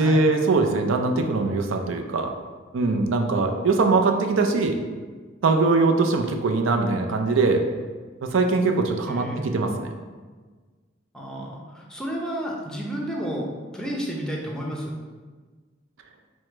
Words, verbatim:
ええ、そうですね、だんだんテクノの良さというか、うん、なんか良さも分かってきたし、作業用としても結構いいなみたいな感じで、最近結構ちょっとハマってきてますね。ああ、それは自分でもプレイしてみたいって思います？